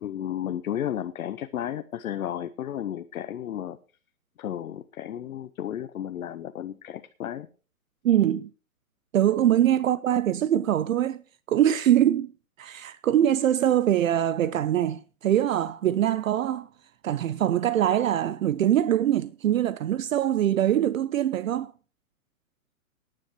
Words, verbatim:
Ừm, mình chủ yếu là làm cảng Cát Lái á, ở Sài Gòn thì có rất là nhiều cảng nhưng mà thường cảng chủ yếu tụi mình làm là bên cảng Cát Lái. Ừm, tớ cũng mới nghe qua qua về xuất nhập khẩu thôi, cũng cũng nghe sơ sơ về ờ, về cảng này. Thấy ở Việt Nam có cảng Hải Phòng với Cát Lái là nổi tiếng nhất đúng không nhỉ? Hình như là cảng nước sâu gì đấy được ưu tiên phải không?